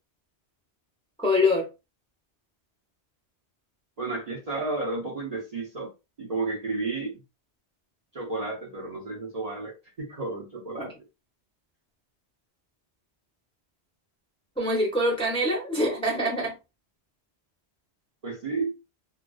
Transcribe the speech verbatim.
Color. Bueno, aquí estaba, la verdad, un poco indeciso y como que escribí chocolate, pero no sé si eso vale con chocolate. ¿Cómo decir color canela? Pues sí,